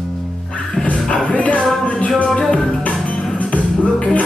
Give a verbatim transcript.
I've been down to Georgia looking